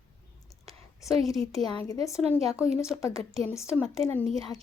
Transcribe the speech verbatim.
So ಈ ರೀತಿ ಆಗಿದೆ. ಸೊ ನನಗೆ ಯಾಕೋ ಇನ್ನೂ ಸ್ವಲ್ಪ ಗಟ್ಟಿ ಅನ್ನಿಸ್ತು, ಮತ್ತು ನಾನು ನೀರು ಹಾಕಿ